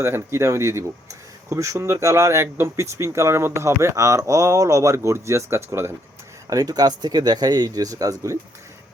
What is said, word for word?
দেখেন কি দামে দিয়ে দিব, খুবই সুন্দর কালার, একদম পিচ পিঙ্ক কালারের মধ্যে হবে, আর অল ওভার গর্জিয়াস কাজ করা। দেখেন আমি একটু কাছ থেকে দেখাই এই ড্রেসের কাজগুলি।